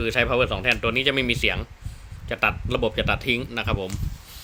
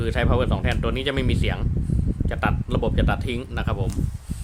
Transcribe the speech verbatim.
คือใช้ power สองแท่นตัวนี้จะไม่มีเสียงจะตัดระบบจะตัดทิ้งนะครับผม